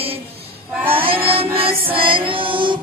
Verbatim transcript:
परम स्वरूप